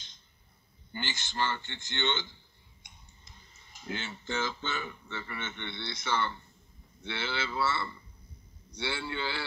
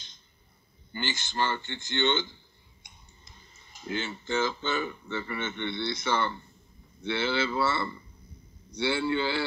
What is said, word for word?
mixed multitude. In purple, definitely this um, the Arab one. Then you have